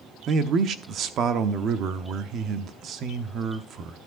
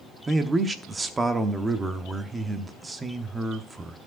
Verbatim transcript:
They had reached the spot on the river where he had seen her for